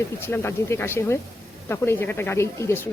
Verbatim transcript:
ফিরছিলাম দার্জিলিং থেকে কাশিয়া হয়ে, তখন এই জায়গাটা গাড়ি এই রেস্টুরেন্ট